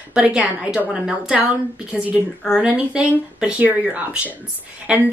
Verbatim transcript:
But again, I don't want to melt down because you didn't earn anything, but here are your options. And